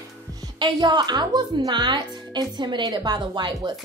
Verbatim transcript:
And y'all, I was not intimidated by the white whatsoever.